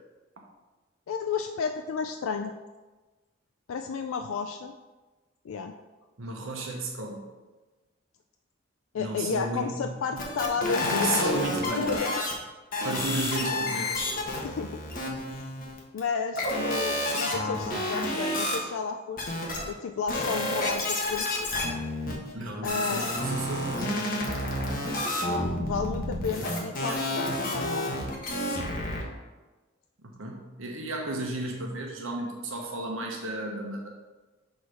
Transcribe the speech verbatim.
É do aspecto, aquilo é estranho. Parece meio uma rocha. Yeah. Uma rocha que se come. É, não, yeah, como se a parte que está lá dentro. Mas eu sei já lá fui. Eu tive lá só um pouco. Não. Vale muito a pena. Ok. E, e há coisas giras para ver? Geralmente o pessoal fala mais da, da,